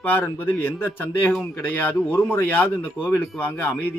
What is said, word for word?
இருப்பார் என்பதில் எந்த சந்தேகமும் கிடையாது. ஒரு முறையாவது இந்த கோவிலுக்கு வாங்க, அமைதி